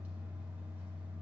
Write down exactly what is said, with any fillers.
(no speech)